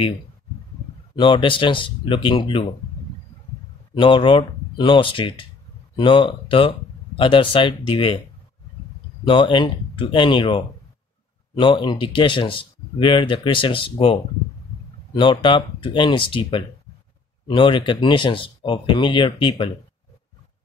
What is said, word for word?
No distance looking blue. No road, no street. No the other side the way. No end to any row. No indications where the crescents go. No top to any steeple. No recognitions of familiar people.